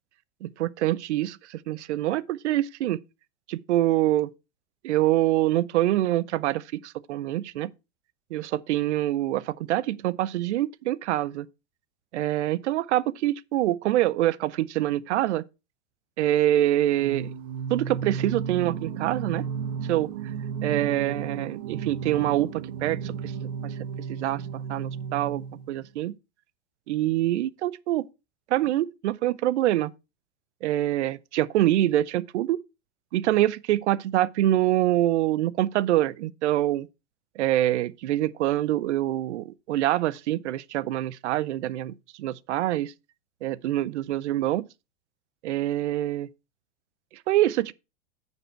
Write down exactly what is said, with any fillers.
Importante isso que você mencionou, é porque, assim, tipo, eu não tô em um trabalho fixo atualmente, né? Eu só tenho a faculdade, então eu passo o dia inteiro em casa. É, então acaba que, tipo, como eu, eu ia ficar o fim de semana em casa, é, tudo que eu preciso eu tenho aqui em casa, né? Se eu, é, enfim, tem uma U P A aqui perto, se eu precisar, se eu precisasse passar no hospital, alguma coisa assim. E então, tipo, pra mim não foi um problema. É, tinha comida, tinha tudo. E também eu fiquei com o WhatsApp no, no computador. Então, é, de vez em quando eu olhava assim para ver se tinha alguma mensagem da minha, dos meus pais, é, do meu- dos meus irmãos. É, e foi isso, tipo.